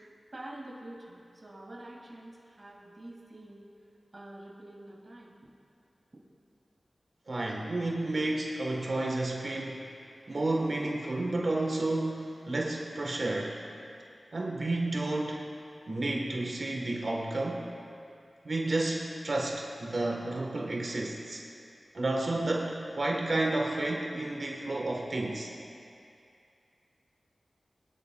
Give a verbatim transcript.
far in the future. So our actions have these seen uh, rippling the time. Fine. It makes our choices feel more meaningful but also less pressured. And we don't need to see the outcome. We just trust the ripple exists. And also that quite kind of faith in the flow of things.